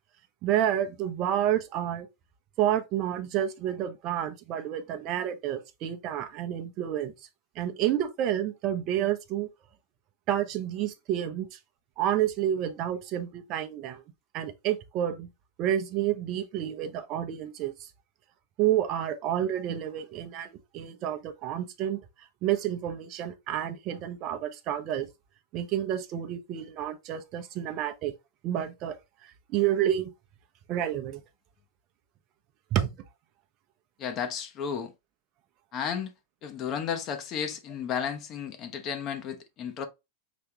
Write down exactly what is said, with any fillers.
where the wars are fought not just with the guns but with the narratives, data, and influence. And in the film, the dares to touch these themes honestly without simplifying them, and it could resonate deeply with the audiences who are already living in an age of the constant misinformation and hidden power struggles, making the story feel not just the cinematic but the eerily relevant. Yeah, that's true. And if Durandar succeeds in balancing entertainment with intro